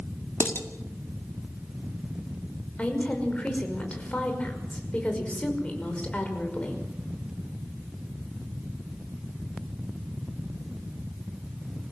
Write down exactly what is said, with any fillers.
I intend increasing that to five pounds, because you suit me most admirably.